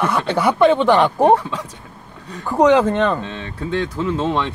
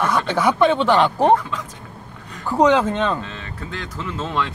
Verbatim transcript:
아, 그러니까 핫바리보다 낫고? 맞아. 그거야 그냥. 네, 근데 돈은 너무 많이